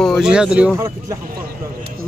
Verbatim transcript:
جهاد اليوم حركة لحم